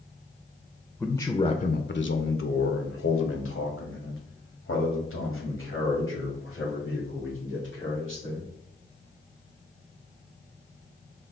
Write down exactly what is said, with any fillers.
Wouldn't you wrap him up at his own door and hold him in talk a minute, while I looked on from the carriage or whatever vehicle we can get to carry us there?